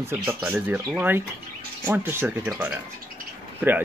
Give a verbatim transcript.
تنسى الضغط على زر لايك وان تشترك في القناة.